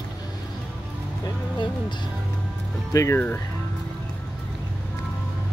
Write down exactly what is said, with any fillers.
And a bigger